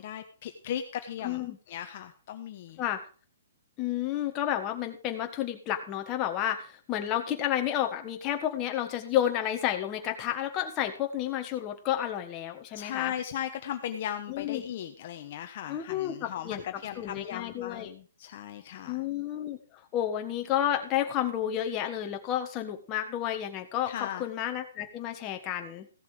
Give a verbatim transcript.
ได้พริกพริกกระเทียมอืมอย่างเงี้ยค่ะต้องมีค่ะอืมก็แบบว่ามันเป็นวัตถุดิบหลักเนาะถ้าแบบว่าเหมือนเราคิดอะไรไม่ออกอะมีแค่พวกเนี้ยเราจะโยนอะไรใส่ลงในกระทะแล้วก็ใส่พวกนี้มาชูรสก็อร่อยแล้วใช่ไหมใคะช่ๆก็ทำเป็นอืยำไปได้มอีกอะไรอย่างเงี้ยค่ะอืหั่นมปรับหอมเปลี่ยนปรับหั่นกระเทียมสูตรทำง่ายๆด้ยำไปวยใช่ค่ะอืมโอ้วันนี้ก็ได้ความรู้เยอะแยะเลยแล้วก็สนุกมากด้วยยังไงก็ขอบค่ะคุณมากนะคะที่มาแชร์กัน